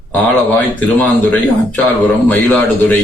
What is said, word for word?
Alavai, Thirumanthurai, ஆச்சார்புரம், Mayiladuthurai